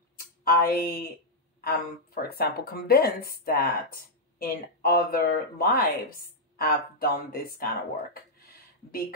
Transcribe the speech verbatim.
I am, for example, convinced that in other lives I've done this kind of work, because